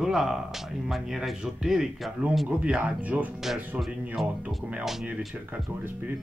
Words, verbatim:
in maniera esoterica, lungo viaggio verso l'ignoto, come ogni ricercatore spirituale